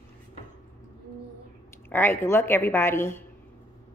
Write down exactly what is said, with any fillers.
All right, good luck, everybody.